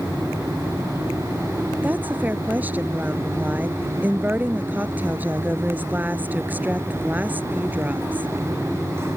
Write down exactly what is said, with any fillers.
That's a fair question, Brown replied, inverting a cocktail jug over his glass to extract the last few drops.